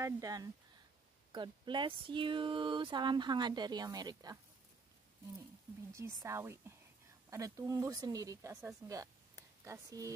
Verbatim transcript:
dan God bless you. Salam hangat dari Amerika. Ini biji sawi pada tumbuh sendiri, Kak Sas nggak kasih